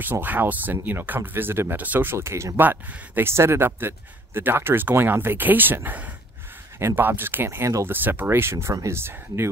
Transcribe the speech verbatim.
personal house and, you know, come to visit him at a social occasion. But they set it up that the doctor is going on vacation, and Bob just can't handle the separation from his new